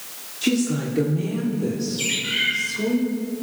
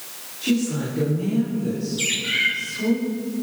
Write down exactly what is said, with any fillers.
just like a man does. So